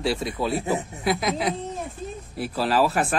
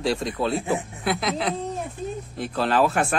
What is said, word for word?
de frijolito. Sí, así. Y con la hoja sal.